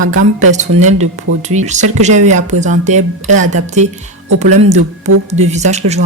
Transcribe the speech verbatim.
Ma gamme personnelle de produits, celle que j'ai eu à présenter, est adaptée aux problèmes de peau, de visage que je